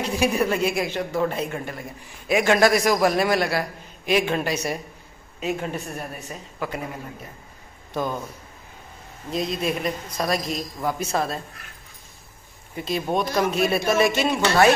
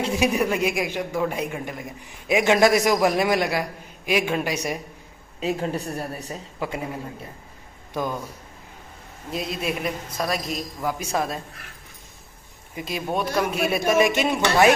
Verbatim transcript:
कितनी देर लगी है? एक दो ढाई घंटे लगे। एक घंटा तो इसे उबलने में लगा, एक घंटा इसे एक घंटे से ज़्यादा इसे पकने में लग गया। तो ये जी देख ले सारा घी वापस आ रहा है, क्योंकि बहुत कम घी लेता है, लेकिन भुनाई